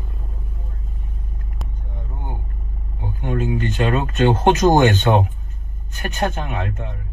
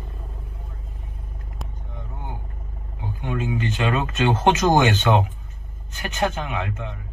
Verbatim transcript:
워킹홀리딩 리저룩, 즉 호주에서 세차장 알바를